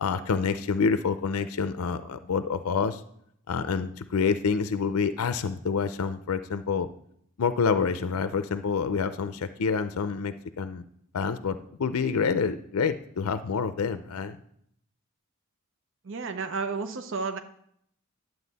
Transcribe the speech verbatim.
uh, connection, beautiful connection, uh, both of us, uh, and to create things. It will be awesome to watch some, for example, more collaboration, right? For example, we have some Shakira and some Mexican bands, but it would be great, great to have more of them, right? Yeah, and I I also saw that